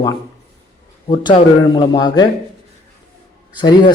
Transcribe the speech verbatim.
உற்றார் உறவினர் மூலமாக சரீர